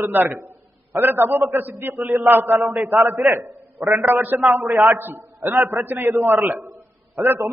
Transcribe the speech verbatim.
இருந்தார்கள். ஹஜ்ரத் அபூபக்கர் சித்திக் ரலியல்லாஹு தஆலாவுடைய காலத்திலே ஒரு ரெண்டரை வருஷம் தான் அவங்களுடைய ஆட்சி, அதனால பிரச்சனை எதுவும் வரல. ஹஜ்ரத்